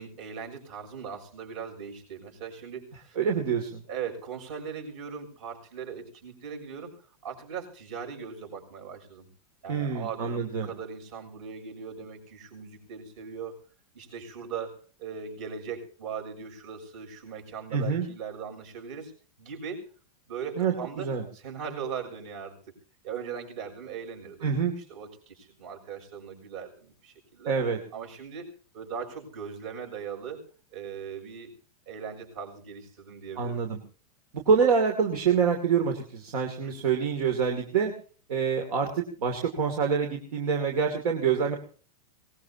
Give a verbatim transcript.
eğlence tarzım da aslında biraz değişti. Mesela şimdi Öyle mi diyorsun? evet, konserlere gidiyorum, partilere, etkinliklere gidiyorum. Artık biraz ticari gözle bakmaya başladım. Yani, Hımm, "A!" diyorum, "Bu anladım. kadar insan buraya geliyor, demek ki şu müzikleri seviyor. İşte, şurada, eee, gelecek vaat ediyor şurası, şu Hı mekânda hı. belki ileride anlaşabiliriz." gibi böyle A, çok kafamda güzel. senaryolar dönüyor artık. Ya, önceden giderdim, Hı eğlenirdim, hı. işte, vakit geçirirdim, arkadaşlarımla gülerdim bir şekilde. Evet. Ama şimdi böyle daha çok gözleme dayalı, eee, bir eğlence tarzı geliştirdim diyebilirim. Anladım. Bu konuyla alakalı bir şey merak ediyorum açıkçası. Sen Hı şimdi hı. söyleyince özellikle, eee, artık başka konserlere gittiğinde ve gerçekten gözlem